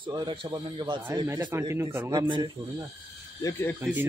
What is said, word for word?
रक्षाबंधन के बाद से मैं कंटिन्यू करूंगा, मैं छोड़ूंगा एक एक